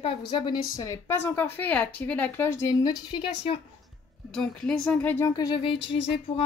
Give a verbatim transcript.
Pas à vous abonner si ce n'est pas encore fait et à activer la cloche des notifications. Donc les ingrédients que je vais utiliser pour un